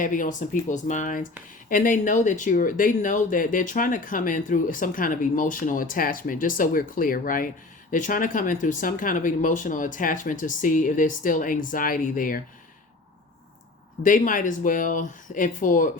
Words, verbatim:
heavy on some people's minds. And they know that you're, they know that they're trying to come in through some kind of emotional attachment, just so we're clear, right? They're trying to come in through some kind of emotional attachment to see if there's still anxiety there. They might as well, and for